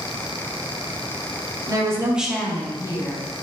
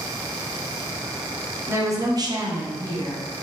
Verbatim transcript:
There was no shouting here.